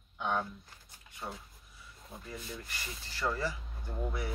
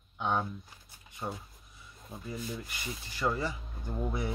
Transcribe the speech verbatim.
Um, so won't be a lyric sheet to show you. There will be